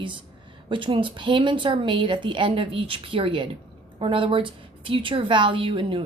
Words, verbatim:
which means payments are made at the end of each period, or in other words, future value annuities.